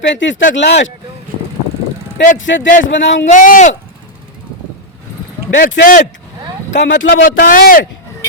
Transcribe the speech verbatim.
पैंतीस तक लास्ट। एक से देश बनाऊंगा। बैक सेट का मतलब होता है